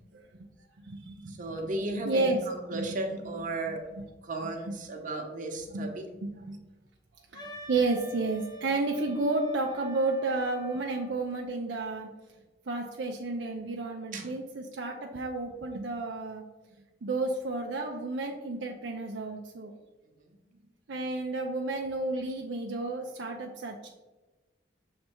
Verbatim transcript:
So, do you have any Yes. conclusion or cons about this topic? Yes, yes. And if you go talk about uh, women empowerment in the fast fashion and environment, means the startup have opened the doors for the women entrepreneurs also. Hmm. And uh, women now lead major startups such